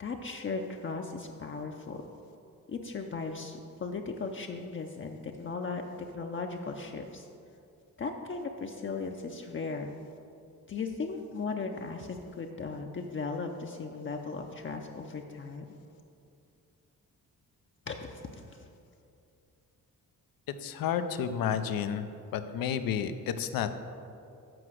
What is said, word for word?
That shared trust is powerful. It survives political changes and technolo- technological shifts. That kind of resilience is rare. Do you think modern assets could uh, develop the same level of trust over time? It's hard to imagine, but maybe it's not